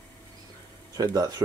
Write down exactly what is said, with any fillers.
Thread that through.